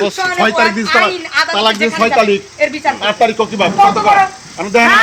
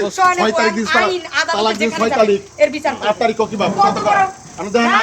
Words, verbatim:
ছয় তারিখ দিন তালাক দিন ছয় তারিখ এর বিচার আট তারিখ কি বাবা আমরা দেন